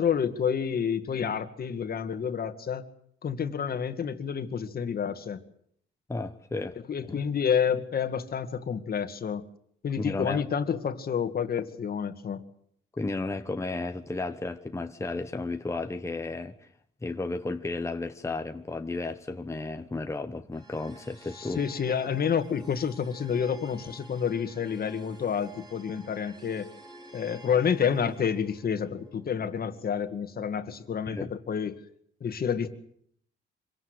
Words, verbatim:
le tuoi, i tuoi arti, due gambe, due braccia, contemporaneamente mettendoli in posizioni diverse. Ah, sì. E, qui- e quindi è, è abbastanza complesso. Quindi Quindi dico, non ogni è, tanto faccio qualche lezione, insomma. quindi non è come tutte le altre arti marziali, siamo abituati che devi proprio colpire l'avversario, è un po' diverso come, come roba, come concept e Sì, tutto. sì, a- almeno il corso che sto facendo io dopo non so se quando arrivi sei a livelli molto alti può diventare anche, eh, probabilmente è un'arte di difesa, perché tutto è un'arte marziale, quindi sarà nata Sì. sicuramente per poi riuscire a difendere